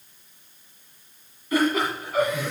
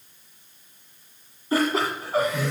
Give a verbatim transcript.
(no speech)